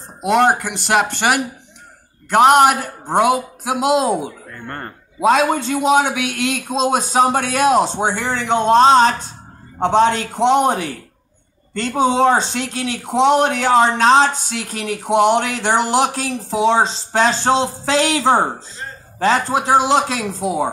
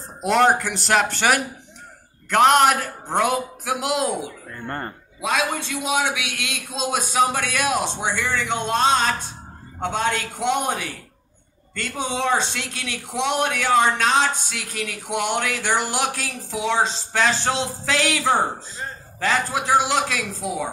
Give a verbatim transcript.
or conception, God broke the mold. Amen. Why would you want to be equal with somebody else? We're hearing a lot about equality. People who are seeking equality are not seeking equality. They're looking for special favors. That's what they're looking for.